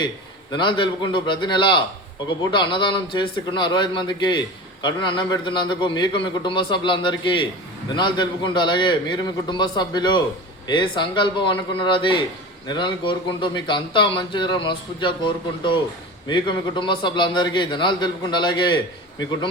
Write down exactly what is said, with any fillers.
ధనాలు తెలుపుకుంటూ ప్రతి నెల ఒక పూట అన్నదానం చేస్తున్న అరవై ఐదు మందికి కడుపున అన్నం పెడుతున్నందుకు మీకు మీ కుటుంబ సభ్యులందరికీ ధనాలు తెలుపుకుంటూ, అలాగే మీరు మీ కుటుంబ సభ్యులు ఏ సంకల్పం అనుకున్నారో అది నిర్ణయాలు కోరుకుంటూ మీకు అంతా మంచి మనస్ఫూర్తిగా కోరుకుంటూ మీకు మీ కుటుంబ సభ్యులందరికీ ధనాలు తెలుపుకుంటూ, అలాగే మీ కుటుంబ